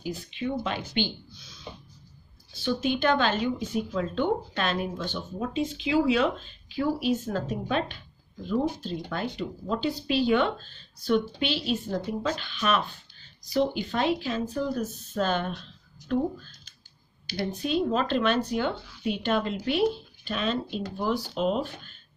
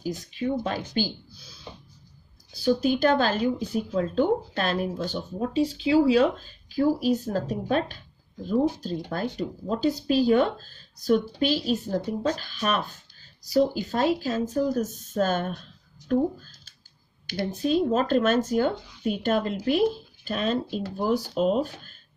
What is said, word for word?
is Q by P. So theta value is equal to tan inverse of, what is Q here? Q is nothing but root three by two. What is P here? So P is nothing but half. So if I cancel this uh, two, then see what remains here. Theta will be tan inverse of